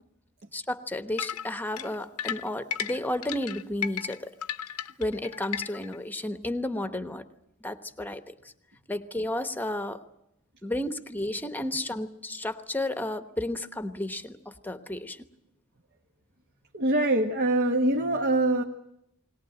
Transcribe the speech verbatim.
structure. They sh- have a, an all they alternate between each other when it comes to innovation in the modern world. That's what I think. Like chaos uh, brings creation, and stru- structure uh, brings completion of the creation. Right. Uh, you know, uh,